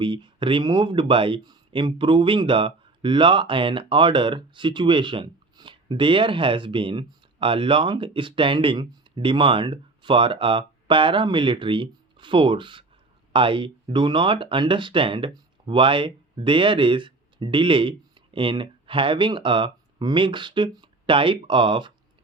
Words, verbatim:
be removed by improving the law and order situation. There has been a long-standing demand for a paramilitary force. I do not understand why there is delay in having a mixed type of